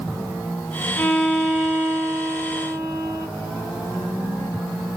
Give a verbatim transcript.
(no speech)